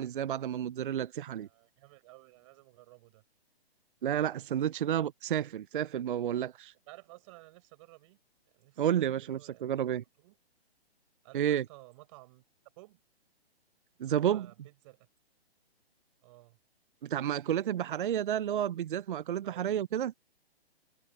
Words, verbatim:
ازاي بعد ما الموتزاريلا تسيح عليه. آه، جامد قوي، انا لازم اجربه ده. لا لا، الساندوتش ده ب- سافل سافل ما بقولكش. انت عارف اصلا انا نفسي اجرب ايه؟ يعني نفسي قول لي يا اجرب باشا، نفسك تجرب ايه؟ ادوق. عارف يا ايه؟ اسطى مطعم بوب، اللي ذا بوب؟ هو بيتزا الأخ... اه. بتاع المأكولات البحرية ده، اللي هو بيتزات مأكولات بحرية ايوه وكده؟